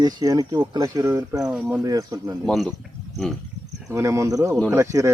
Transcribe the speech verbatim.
దేశీయానికి ఒక లక్ష ఇరవై వేలు మందు వేస్తుంటుందండి. మందు నూనె మందులు ఒక లక్ష ఇరవై